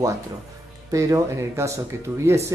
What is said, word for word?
cuatro. Pero en el caso que tuviese